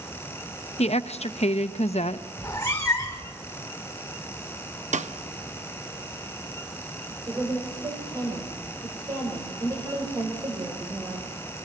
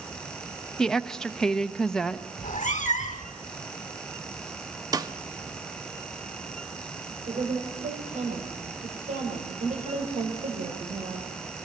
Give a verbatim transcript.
the extricated Cosette. It was an extra cannon, expanded, and becoming so figure of